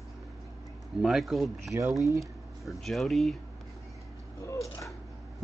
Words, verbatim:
Michael Joey or Jody. Ugh.